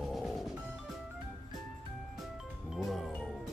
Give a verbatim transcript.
Whoa.